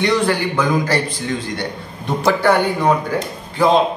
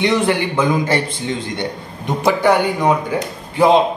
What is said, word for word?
Sleeves ಅಲ್ಲಿ balloon type sleeves ಇದೆ. ದುಪ್ಪಟ್ಟ ಅಲ್ಲಿ ನೋಡಿದ್ರೆ ಪ್ಯೂರ್